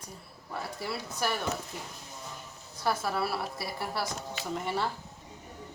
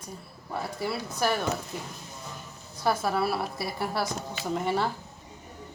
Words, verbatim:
waa adkay mid saaga adkay saasarana adkay kan saas ku sameeyna